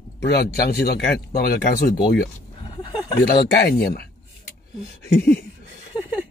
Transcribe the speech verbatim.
不知道江西到甘到那个甘肃有多远，有那个概念嘛？嘿嘿。